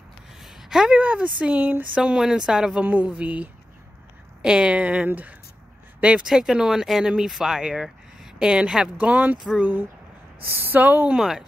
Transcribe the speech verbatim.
Have you ever seen someone inside of a movie and they've taken on enemy fire and have gone through so much